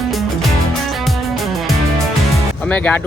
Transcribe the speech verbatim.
અમે ઘાટ